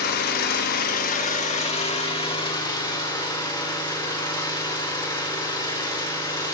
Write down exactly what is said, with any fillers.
(no speech)